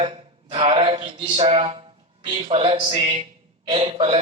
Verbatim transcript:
धारा की दिशा P फलक से N फलक